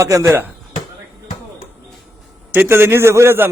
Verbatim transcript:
নিজে